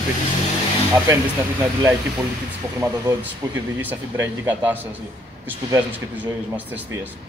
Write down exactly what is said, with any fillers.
απέναντι στην αυτή την αντιλαϊκή πολιτική της υποχρηματοδότησης που έχει οδηγήσει σε αυτή την τραγική κατάσταση της σπουδές μας και της ζωής μας στις εστίες.